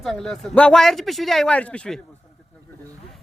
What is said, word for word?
चांगले असतात. वायरची पिशवी द्या, वायरची पिशवी